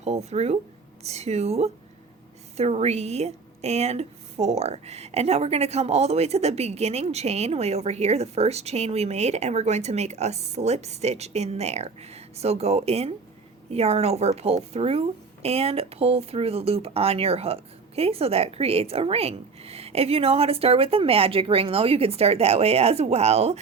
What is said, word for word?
pull through, two, three, and four. And now we're going to come all the way to the beginning chain way over here, the first chain we made, and we're going to make a slip stitch in there. So go in, yarn over, pull through, and pull through the loop on your hook. Okay, so that creates a ring. If you know how to start with the magic ring though, you can start that way as well.